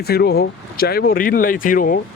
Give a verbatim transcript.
hero हो, चाहे वो रियल लाइफ हीरो हो,